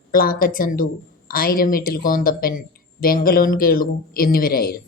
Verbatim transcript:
പ്ലാക്കച്ചന്തു, ആയിരം വീട്ടിൽ കോന്തപ്പൻ, വെങ്കലോൻ കേളു എന്നിവരായിരുന്നു.